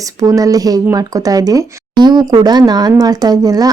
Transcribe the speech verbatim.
ಸ್ಪೂನಲ್ಲಿ ಹೇಗೆ ಮಾಡ್ಕೋತಾ ಇದ್ದೀನಿ, ನೀವು ಕೂಡ ನಾನು ಮಾಡ್ತಾ ಇದ್ದೀನಲ್ಲ